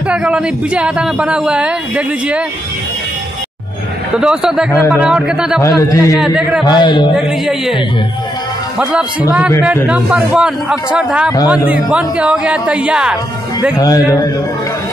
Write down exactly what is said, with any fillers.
Colony विजय हाता में बना हुआ है, देख लीजिए। तो दोस्तों देख रहे बनावट कितना जबरदस्त है, देख रहे भाई, देख लीजिए ये मतलब सिवान में नंबर वन अक्षरधाम मंदिर बन के हो गया तैयार, देख लीजिए।